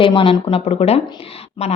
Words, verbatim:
ఏమో అని అనుకున్నప్పుడు కూడా మన